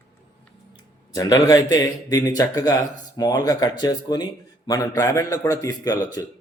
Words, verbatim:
జనరల్గా అయితే దీన్ని చక్కగా స్మాల్గా కట్ చేసుకొని మనం ట్రావెల్లో కూడా తీసుకెళ్ళచ్చు.